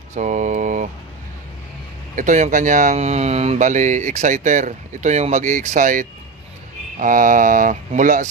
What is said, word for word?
So ito yung kanyang bali exciter. Ito yung mag-i-excite uh, mula